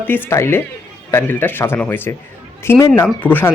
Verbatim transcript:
স্টাইলে প্যান্ডেলটা সাজানো হয়েছে। থিমের নাম প্রশান্তি।